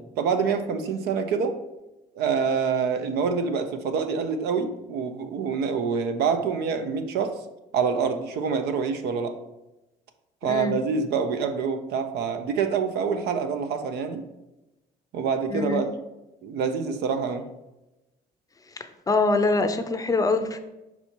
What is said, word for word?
فبعد مية وخمسين سنة كده آه، الموارد اللي بقت في الفضاء دي قلت قوي، وب- ون- وبعتوا مية شخص على الأرض يشوفوا ما يقدروا يعيشوا ولا لأ. امم. فلذيذ بقى وبيقابلوا ايه وبتاع. فدي كانت أول في أول حلقة ده اللي حصل يعني. وبعد كده امم. بقى لذيذ الصراحة أوي. اه لا لا، شكله حلو قوي.